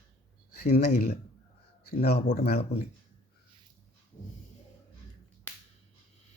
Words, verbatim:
சின்ன இல்லை, சின்னதாக போட்டு மேலே புள்ளி.